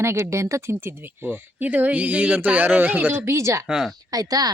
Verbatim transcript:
ಗೆಡ್ಡೆ ಅಂತ ತಿಂತಿದ್ವಿ. ಇದು ಇದು ಬೀಜ ಆಯ್ತಾ.